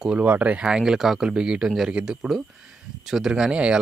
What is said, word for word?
Cool water హ్యాంగిల్ కాకులు బిగియటం జరిగింది. ఇప్పుడు చూద్దరు కానీ అవి